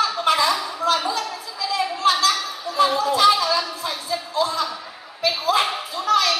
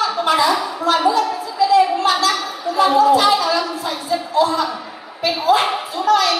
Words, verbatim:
các bạn đó loài mới là cái sức cái đây của mặt đó, của mặt con trai là làm phải rất ố hằng,เป็นโอ๊ยสูน้อย